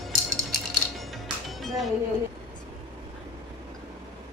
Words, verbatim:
对对对。